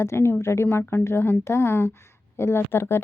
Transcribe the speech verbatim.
ಆದರೆ ನೀವು ರೆಡಿ ಮಾಡ್ಕೊಂಡಿರೋ ಅಂಥ ಎಲ್ಲ ತರಕಾರಿ